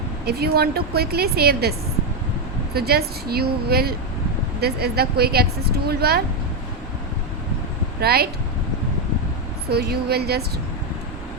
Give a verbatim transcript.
If you want to quickly save this, so just you will, this is the quick access toolbar, right? So you will just